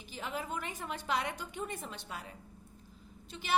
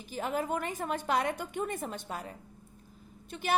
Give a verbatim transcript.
कि अगर वो नहीं समझ पा रहे तो क्यों नहीं समझ पा रहे, क्योंकि